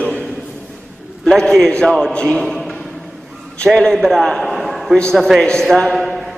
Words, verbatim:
La Chiesa oggi celebra questa festa